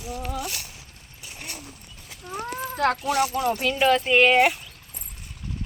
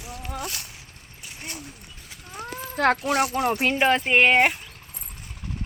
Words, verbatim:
આ કૂણો કૂણો ભીંડો છે.